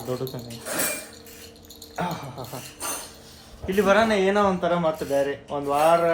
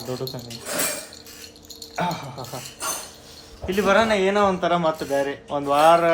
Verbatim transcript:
ದೊಡ್ಡ ತಾನೆ ಇಲ್ಲಿ ಬರೋಣ ಏನೋ ಒಂಥರ ಮತ್ತೆ ಬೇರೆ ಒಂದು ವಾರ